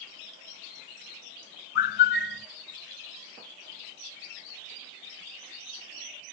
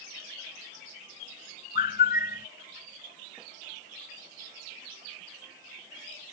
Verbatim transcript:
(no speech)